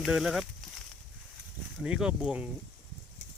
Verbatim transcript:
เดินแล้วครับอันนี้ก็บ่วง